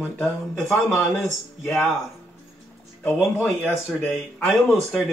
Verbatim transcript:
went down? If I'm honest, yeah. At one point yesterday, I almost started